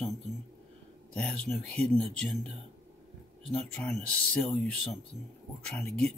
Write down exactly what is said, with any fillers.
something that has no hidden agenda. It's not trying to sell you something or trying to get